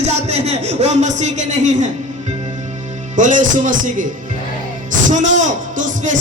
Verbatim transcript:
जाते हैं वो मसीह के नहीं हैं। बोले यीशु मसीह के। सुनो तो उसमें